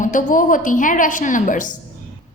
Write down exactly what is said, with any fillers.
तो वो होती हैं रैशनल नंबर्स।